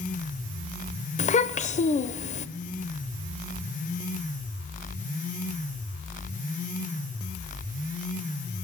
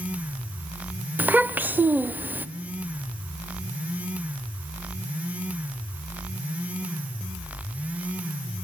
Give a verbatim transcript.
Puppy.